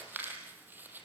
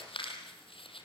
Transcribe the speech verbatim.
(no speech)